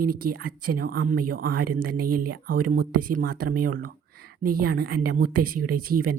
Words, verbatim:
എനിക്ക് അച്ഛനോ അമ്മയോ ആരും തന്നെയില്ല, ഒരു മുത്തശ്ശി മാത്രമേ ഉള്ളൂ. നീയാണ് എൻ്റെ മുത്തശ്ശിയുടെ ജീവൻ